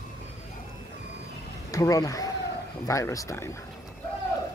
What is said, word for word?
Coronavirus time.